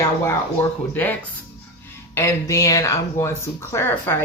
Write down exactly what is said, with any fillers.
Wild Oracle decks, and then I'm going to clarify